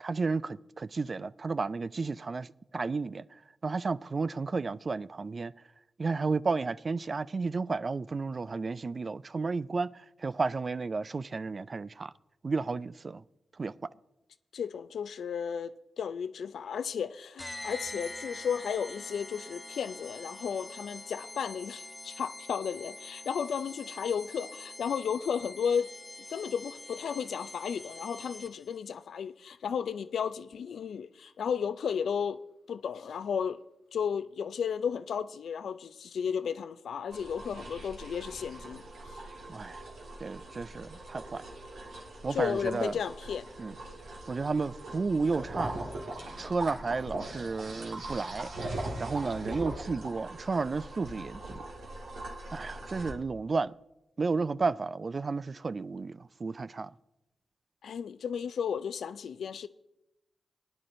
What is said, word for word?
他这人可可鸡贼了，他都把那个机器藏在大衣里面，然后他像普通乘客一样坐在你旁边，一开始还会抱怨一下天气啊，天气真坏，然后五分钟之后他原形毕露，车门一关，他就化身为那个收钱人员开始查，我遇了好几次了，特别坏。这种就是钓鱼执法，而且而且据说还有一些就是骗子，然后他们假扮那个查票的人，然后专门去查游客，然后游客很多根本就不不太会讲法语的，然后他们就只跟你讲法语，然后给你标几句英语，然后游客也都不懂，然后就有些人都很着急，然后直直接就被他们罚，而且游客很多都直接是现金。哎，这真是太坏了。我反正觉得就有人被这样骗。嗯，我觉得他们服务又差，车呢还老是不来，然后呢人又巨多，车上人素质也低。哎呀，真是垄断。没有任何办法了，我对他们是彻底无语了，服务太差了。哎，你这么一说，我就想起一件事。